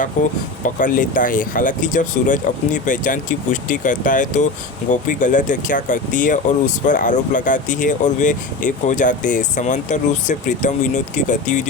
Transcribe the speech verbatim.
को पकड़ लेता है। हालांकि जब सूरज अपनी पहचान की पुष्टि करता है तो गोपी गलत व्याख्या करती है और उस पर आरोप लगाती है और वे एक हो जाते हैं। समांतर रूप से प्रीतम विनोद की गतिविधि